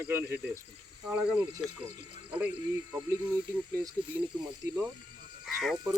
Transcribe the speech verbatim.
Shed వేసుకుంటాం, అలాగా మీరు చేసుకోవచ్చు. అంటే ఈ పబ్లిక్ మీటింగ్ ప్లేస్కి దీనికి మధ్యలో సూపర్